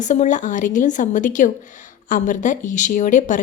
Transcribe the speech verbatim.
വിശ്വാസമുള്ള ആരെങ്കിലും സമ്മതിക്കോ? അമൃത ഈശയോടെ പറഞ്ഞു.